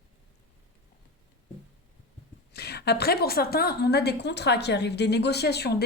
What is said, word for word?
Après, pour certains, on a des contrats qui arrivent, des négociations, des